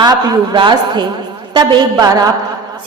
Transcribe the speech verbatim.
आप युवराज थे, तब एक बार आप